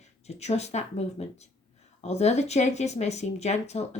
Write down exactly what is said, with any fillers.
to trust that movement. Although the changes may seem gentle